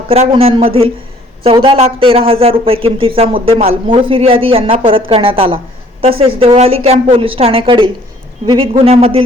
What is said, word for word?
अकरा गुन्ह्यांमधील चौदा लाख तेरा हजार रुपये किमतीचा मुद्देमाल मूळ फिर्यादी यांना परत करण्यात आला। तसेच देवळाली कॅम्प पोलीस ठाण्याकडील विविध गुन्ह्यांमधील